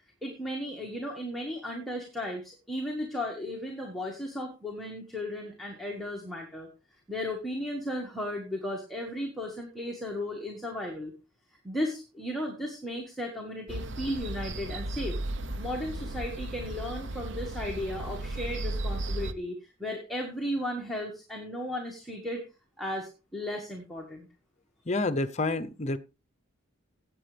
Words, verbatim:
It many you know in many untouched tribes, even the cho- even the voices of women, children, and elders matter. Their opinions are heard because every person plays a role in survival. This you know this makes their community feel united and safe. Modern society can learn from this idea of shared responsibility where everyone helps and no one is treated as less important. Yeah, they find that